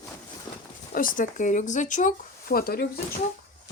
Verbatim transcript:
Ось такий рюкзачок, фоторюкзачок.